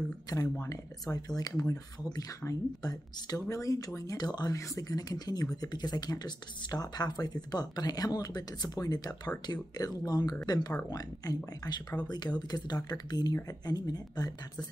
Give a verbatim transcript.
that I wanted. So I feel like I'm going to fall behind, but still really enjoying it. Still obviously going to continue with it because I can't just stop halfway through the book, but I am a little bit disappointed that part two is longer than part one. Anyway, I should probably go because the doctor could be in here at any minute, but that's the